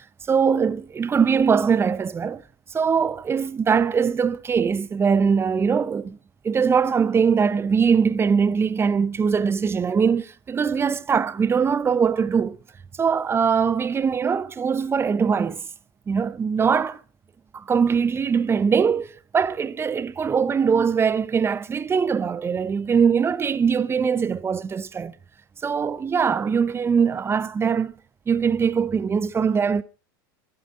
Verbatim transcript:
So it, it could be a personal life as well. So if that is the case, when uh, you know it is not something that we independently can choose a decision. I mean, because we are stuck, we do not know what to do. So uh, we can, you know choose for advice, you know not completely depending, but it it could open doors where you can actually think about it, and you can, you know take the opinions in a positive stride. So yeah, you can ask them, you can take opinions from them.